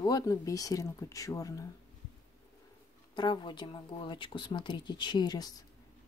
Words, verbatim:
одну бисеринку черную. Проводим иголочку, смотрите, через